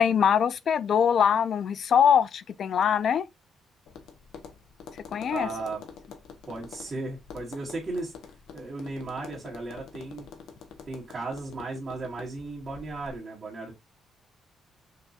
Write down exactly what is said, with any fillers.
Neymar hospedou lá num resort que tem lá, né? Você conhece? Ah, pode ser, pode ser. Eu sei que eles, o Neymar e essa galera tem, tem casas mais, mas é mais em Balneário, né? Balneário